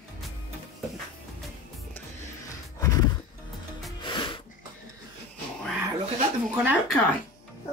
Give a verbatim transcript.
Wow, look at that, they've all gone out, Kai.